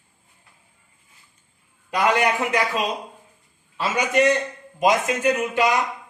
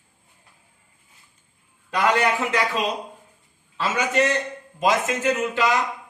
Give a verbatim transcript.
তাহলে এখন দেখো আমরা যে ভয়েস চেঞ্জের রুলটা